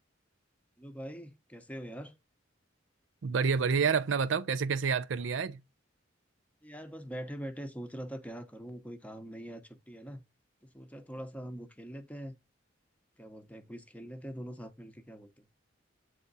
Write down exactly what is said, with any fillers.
Hello भाई। कैसे हो यार? बढ़िया बढ़िया यार, अपना बताओ, कैसे कैसे याद कर लिया आज। यार बस बैठे बैठे सोच रहा था क्या करूं, कोई काम नहीं है, आज छुट्टी है ना। तो सोचा थोड़ा सा हम वो खेल लेते हैं। क्या बोलते हैं, क्विज खेल लेते हैं दोनों साथ मिलके, क्या बोलते हैं?